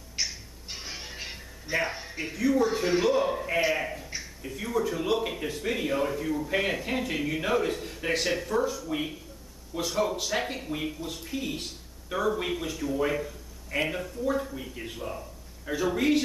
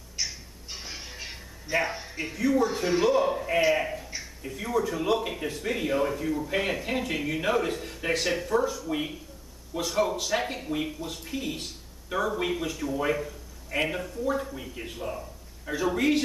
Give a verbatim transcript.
Now, if you were to look at if you were to look at this video, if you were paying attention, you notice that it said first week was hope, second week was peace, third week was joy, and the fourth week is love. There's a reason